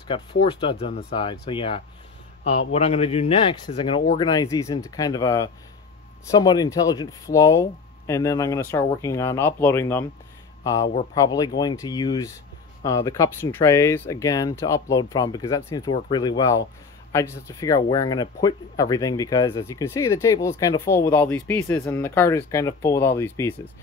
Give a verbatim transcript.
It's got four studs on the side. So yeah, uh, what I'm going to do next is I'm going to organize these into kind of a somewhat intelligent flow, and then I'm going to start working on uploading them. Uh, we're probably going to use uh, the cups and trays again to upload from, because that seems to work really well. I just have to figure out where I'm going to put everything, because as you can see, the table is kind of full with all these pieces and the cart is kind of full with all these pieces.